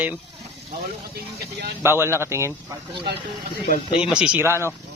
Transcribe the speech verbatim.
Bawal nakatingin kasi yan. Bawal nakatingin. Ay, masisira, no?